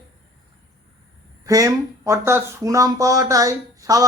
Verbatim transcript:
ফেম অর্থাৎ সুনাম পাওয়াটাই স্বাভাবিক।